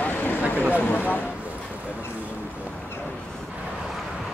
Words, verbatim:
Sai che lo sono.